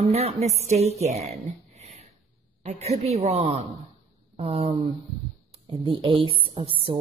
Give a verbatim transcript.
I'm not mistaken. I could be wrong. Um, and the Ace of Swords.